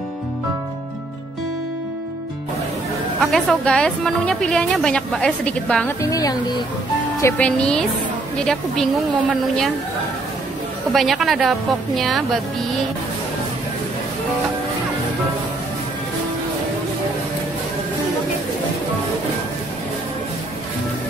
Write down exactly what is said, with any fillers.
Oke, okay, so guys, menunya pilihannya banyak, eh sedikit banget ini yang di Japanese. Jadi aku bingung mau menunya. Kebanyakan ada porknya, babi.